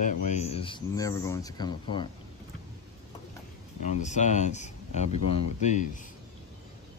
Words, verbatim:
That way it's never going to come apart. On the sides, I'll be going with these.